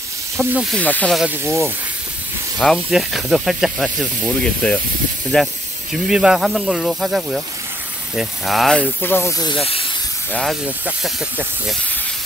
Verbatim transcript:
천둥국 나타나가지고 다음 주에 가동할지 안 할지는 모르겠어요. 그냥 준비만 하는 걸로 하자고요. 예, 아, 소방호 소리가 아주 짝짝짝짝. 예.